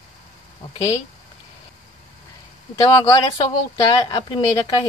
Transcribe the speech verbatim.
Ok? Então agora é só voltar a primeira carreira.